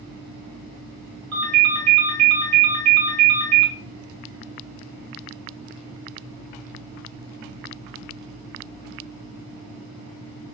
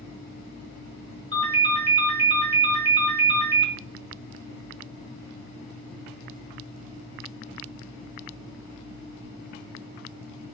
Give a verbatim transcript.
(no speech)